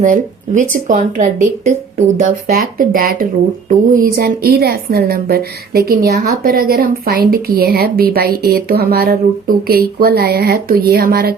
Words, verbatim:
which contradict to the fact that root two is an irrational number। लेकिन यहाँ पर अगर हम फाइंड किए हैं b by a तो हमारा रूट टू के इक्वल आया है, तो ये हमारा